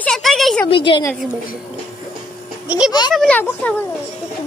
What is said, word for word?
Siya tayo guys sa video natin. Sige, buksan mo na, buksan mo na.